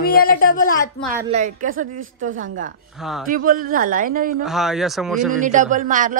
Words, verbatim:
मी याला डबल हात मारलाय, कसं दिसतो सांगा. ती बोल झालाय ना विनू, हा या समोर डबल मारला.